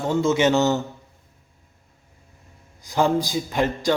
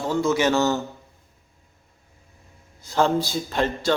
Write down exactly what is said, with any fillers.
온도계는 삼십팔 점